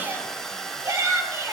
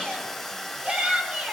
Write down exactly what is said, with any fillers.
(no speech)